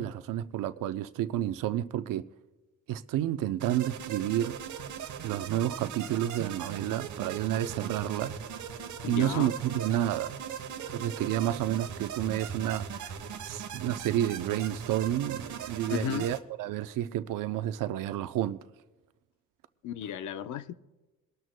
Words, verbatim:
Las razones por las cuales yo estoy con insomnio es porque estoy intentando escribir los nuevos capítulos de la novela para de una vez cerrarla y no se me Ya. ocurre nada. Entonces quería más o menos que tú me des una, una serie de brainstorming, lluvia de Ujú. ideas para ver si es que podemos desarrollarla juntos. Mira, la verdad es que